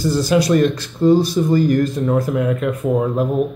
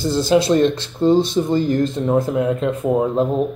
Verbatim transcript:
This is essentially exclusively used in North America for level